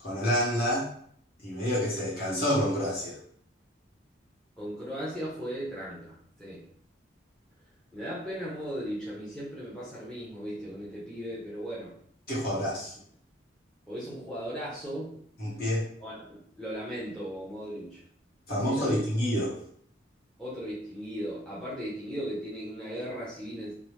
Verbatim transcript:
con Holanda y medio que se descansó con Croacia. Con Croacia fue tranca, sí. Me da pena Modric, a mí siempre me pasa lo mismo, viste, con este pibe, pero bueno. Qué jugadorazo. Porque es un jugadorazo. Un pie. Bueno, lo lamento, Modric. Famoso distinguido. Otro distinguido, aparte distinguido que tiene una guerra civil